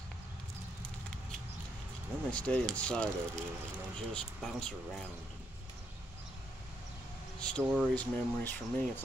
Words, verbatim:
Then they stay inside of you and they just bounce around. Stories, memories, for me, it's